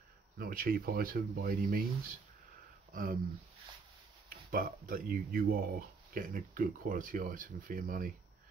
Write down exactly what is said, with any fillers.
not a cheap item by any means, um, but that you, you are getting a good quality item for your money.